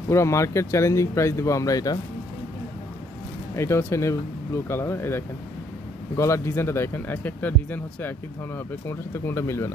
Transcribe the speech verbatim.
পুরো market challenging price দেবো আমরা। এটা এটা হচ্ছে নেভি ব্লু কালার। এই দেখেন গলার ডিজাইনটা দেখেন, এক একটা ডিজাইন হচ্ছে একই ধরনের হবে, কোনটার সাথে কোনটা মিলবে না।